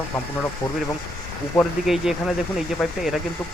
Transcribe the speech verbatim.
সম্পূর্ণটা ফোর বির এবং উপরের দিকে এই যে এখানে দেখুন এই যে পাইপটা, এটা কিন্তু